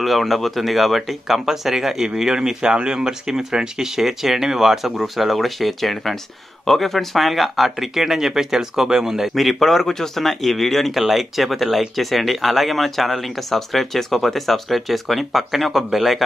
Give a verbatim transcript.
గా ఉండబోతుంది కాబట్టి కంపల్సరీగా ఈ వీడియోని మీ ఫ్యామిలీ మెంబర్స్ కి మీ ఫ్రెండ్స్ కి షేర్ చేయండి, మీ వాట్సాప్ గ్రూప్స్ లలో కూడా షేర్ చేయండి ఫ్రెండ్స్. ఓకే ఫ్రెండ్స్, ఫైనల్ గా ఆ ట్రిక్ ఏంటని చెప్పేసి తెలుసుకోబోయే ముందు మీరు ఇప్పటి వరకు చూస్తున్న ఈ వీడియోని ఇంకా లైక్ చేయకపోతే లైక్ చేసేయండి. అలాగే మన ఛానల్ ఇంకా సబ్స్క్రైబ్ చేసుకోకపోతే సబ్స్క్రైబ్ చేసుకొని పక్కనే ఒక బెల్ ఐకాన్